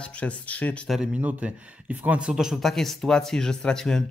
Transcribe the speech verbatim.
przez trzy cztery minuty i w końcu doszło do takiej sytuacji, że straciłem